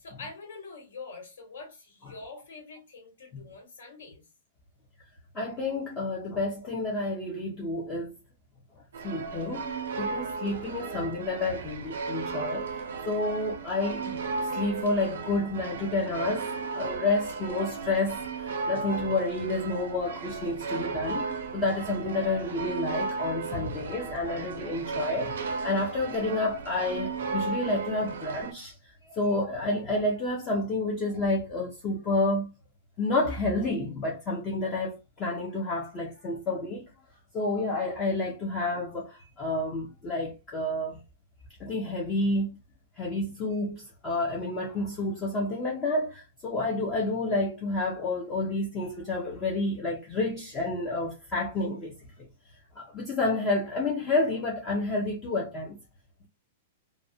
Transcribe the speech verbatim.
So I want to know yours. So what's your favorite thing to do on Sundays? I think uh, the best thing that I really do is sleeping because sleeping is something that I really enjoy. So I sleep for like good nine to ten hours. Uh, rest, no stress, nothing to worry. There's no work which needs to be done. So that is something that I really like on Sundays and I really enjoy. And after getting up, I usually like to have brunch. So I, I like to have something which is like a super not healthy, but something that I'm planning to have like since a week. So yeah, I, I like to have um, like uh, I think heavy heavy soups. Uh, I mean mutton soups or something like that. So I do I do like to have all all these things which are very like rich and uh, fattening basically, uh, which is unhealthy. I mean healthy but unhealthy too at times.